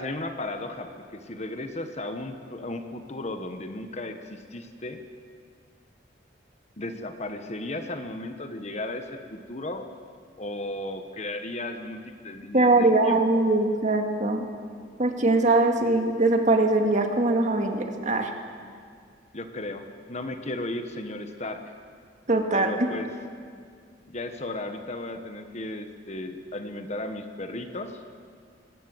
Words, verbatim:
hay una paradoja, porque si regresas a un, a un futuro donde nunca exististe, ¿desaparecerías al momento de llegar a ese futuro o crearías múltiples líneas de tiempo? Exacto. Pues quién sabe si desaparecería como los Avengers. Ah. Yo creo. No me quiero ir, señor Stark. Total. Pero pues ya es hora. Ahorita voy a tener que este, alimentar a mis perritos.